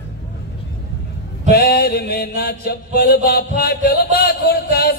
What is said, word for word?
पैर में ना चप्पल बा फाटल बा कुर्ता